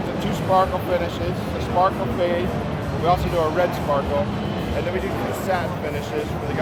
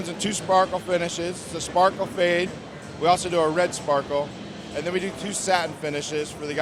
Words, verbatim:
Two sparkle finishes, the sparkle fade. We also do a red sparkle, and then we do two satin finishes for the